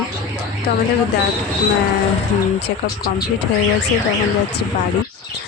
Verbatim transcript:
তো আমাদের check up complete হয়ে গেছে, তখন যাচ্ছি বাড়ি।